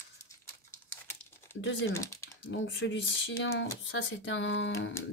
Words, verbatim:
deux aimants. Donc celui-ci, ça c'était un